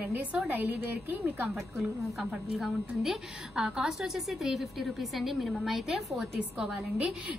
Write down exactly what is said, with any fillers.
అండి. So daily wear కి మీకు కంఫర్టబుల్ కంఫర్టబుల్ గా ఉంటుంది. కాస్ట్ వచ్చేసి త్రీ ఫిఫ్టీ రూపీస్ అండి. మినిమం అయితే ఫోర్ తీసుకోవాలండి.